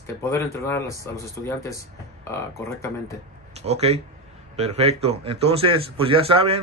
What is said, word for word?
de poder entrenar a, las, a los estudiantes uh, correctamente. Ok, perfecto. Entonces, pues ya saben.